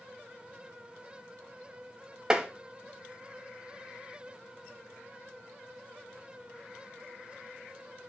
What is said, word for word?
(no speech)